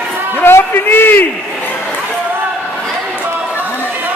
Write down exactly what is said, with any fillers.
Get off your knees.